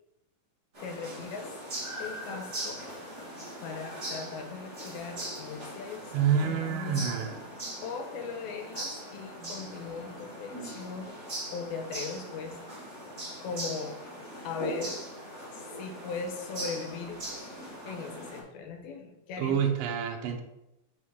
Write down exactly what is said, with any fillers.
Te retiras el casco para tratar de respirar mm. o te lo dejas y continúas tu flexión o te atreves pues como a ver si puedes sobrevivir en ese centro de la tierra. Uy, está, está